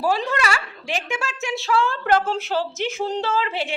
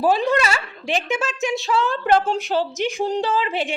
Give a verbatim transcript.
বন্ধুরা দেখতে পাচ্ছেন সব রকম সবজি সুন্দর ভেজে